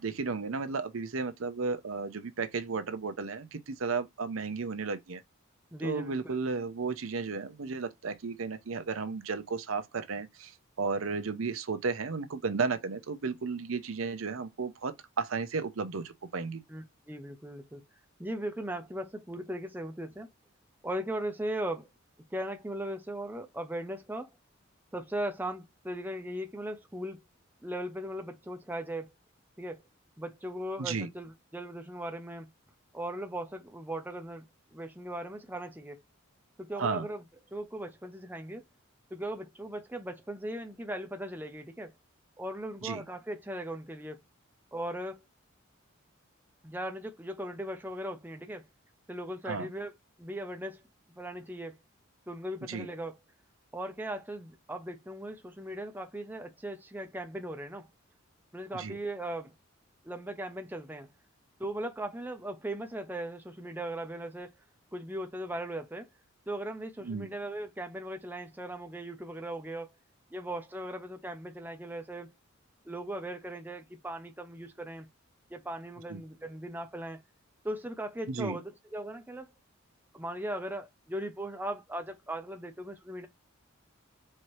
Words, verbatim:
देख ही रहे होंगे ना मतलब अभी से मतलब अ, जो भी पैकेज वाटर बॉटल है कितनी ज़्यादा अब महँगी होने लगी हैं। जी, जी, तो बिल्कुल। बिल्कुल वो चीज़ें जो है मुझे लगता है कि कहीं न कहीं अगर हम जल को साफ़ कर रहे हैं और जो भी सोते हैं उनको गंदा ना करें तो बिल्कुल ये चीज़ें जो है हमको बहुत आसानी से उपलब्ध हो च हो पाएँगी। हुँ, जी, बिल्कुल, बिल्कुल। जी, बिल्कुल, मैं आपकी बात से पूरी तरीके से सहमत हूँ वैसे और देखिए और वैसे अ, क्या है ना कि मतलब ऐसे और अवेयरनेस का सबसे आसान तरीका यही है कि मतलब स्कूल लेवल पे तो मतलब बच्चों को सिखाया जाए, ठीक है? बच्चों को ऐसे जी, जल जल प्रदूषण के बारे में और मतलब वाटर वाटर कंज़र्वेशन के बारे में सिखाना चाहिए। तो क्या होगा हाँ, अगर बच्चों को बचपन से सिखाएँगे, तो क्या होगा बच्चों को बच के बचपन से ही इनकी वैल्यू पता चलेगी, ठीक है? और मतलब उनको जी, काफ़ी अच्छा रहेगा उनके लिए और या अन्य जो जो कम्युनिटी वर्कशॉप वगैरह होती हैं, ठीक है? तो लोकल सोसाइटी हाँ, में भी अवेयरनेस फैलानी चाहिए, तो उनको भी पता जी, चलेगा। और क्या है आजकल आप देखते होंगे सोशल मीडिया पे काफ़ी ऐसे अच्छे-अच्छे कैंपेन हो रहे हैं ना, मतलब जी, काफ़ी अ, लंबे कैंपेन चलते हैं। तो मतलब काफ़ी मतलब अ, फेमस रहता है ऐसे सोशल मीडिया वगैरह पे जैसे कुछ भी होता है तो वायरल हो जाता है। तो अगर हम ये सोशल हुँ, मीडिया पे अगर कैंपेन वगैरह चलाएँ, इंस्टाग्राम हो गया, यूट्यूब वगैरह हो गया, या व्हाट्सएप वगैरह पे तो कैंपेन चलाएँ कि जैसे लोगों को अवेयर करें जाए कि पानी कम यूज़ करें या पानी में जी, गंद गंदगी ना फैलाएँ, तो उससे भी काफ़ी अच्छा होगा। जी, तो इससे क्या होगा ना कि मतलब मान लीजिए अगर जो रिपोर्ट आप आज आजकल आप देखते होंगे सोशल मीडिया